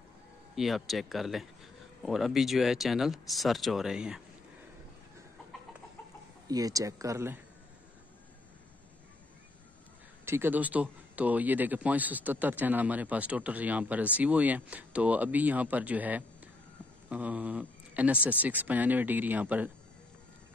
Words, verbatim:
ये आप चेक कर लें। और अभी जो है चैनल सर्च हो रहे हैं, ये चेक कर लें। ठीक है दोस्तों, तो ये देखें पाँच सौ सतहत्तर चैनल हमारे पास टोटल यहाँ पर रिसीव हुए हैं। तो अभी यहाँ पर जो है एन एस एस सिक्स पचानवे डिग्री यहाँ पर